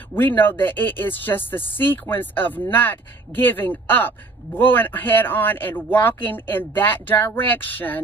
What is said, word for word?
We know that it is just the sequence of not giving up, going head on and walking in that direction